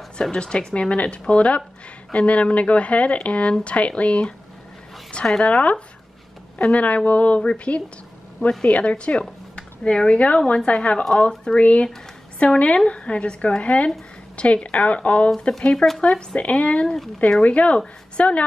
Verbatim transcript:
So it just takes me a minute to pull it up. And then I'm gonna go ahead and tightly tie that off. And then I will repeat with the other two. There we go. Once I have all three sewn in, I just go ahead, take out all of the paper clips, and there we go. So now